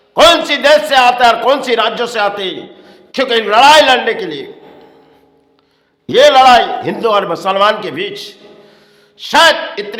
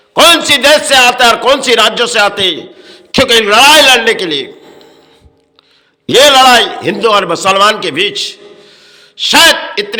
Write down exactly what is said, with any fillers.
कौन सी देश से आते हैं और कौन सी राज्यों से आते हैं, क्योंकि लड़ाई लड़ने के लिए, ये लड़ाई हिंदू और मुसलमान के बीच शायद इतनी